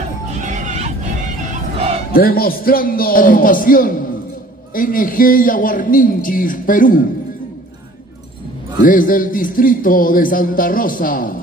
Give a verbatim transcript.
Demostrando agrupación N G Yaguarninchis, Perú, desde el distrito de Santa Rosa.